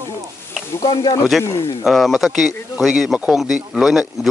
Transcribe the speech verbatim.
ꯍꯧꯖꯤꯛ ꯃꯊꯛꯀꯤ ꯑꯩꯈꯣꯏꯒꯤ ꯃꯈꯣꯡꯗꯤ ꯂꯣꯏꯅ